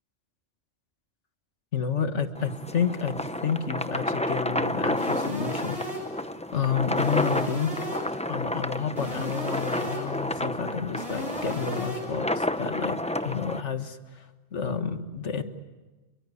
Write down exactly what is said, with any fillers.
You know what? I I think I think you've actually given me the actual solution. Um, you know what I'll do? I'm I'm gonna hop on Amazon right now and see if I can just like get me a lunchbox that like you know has um the